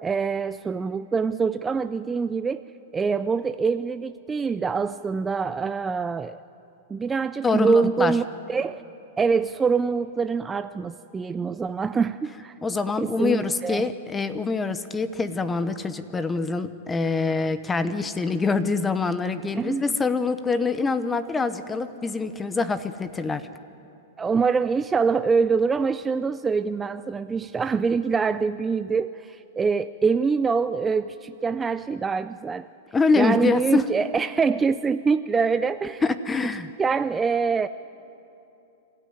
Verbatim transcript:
eee, sorumluluklarımız olacak ama dediğin gibi, eee, burada evlilik değil de aslında, aaa, birazcık Sorumluluklar. yorgunluk ve evet, sorumlulukların artması diyelim o zaman. O zaman umuyoruz ki, Kesinlikle. eee, umuyoruz ki tez zamanda çocuklarımızın, eee, kendi işlerini gördüğü zamanlara geliriz ve sorumluluklarını en azından birazcık alıp bizim yükümüzü hafifletirler. Umarım inşallah öyle olur ama şunu da söyleyeyim ben sana Büşra, benimkiler de büyüdü. Eee, emin ol, eee, küçükken her şey daha güzel. Öyle mi Yani diyorsun? büyüyünce kesinlikle öyle. Küçükken, eee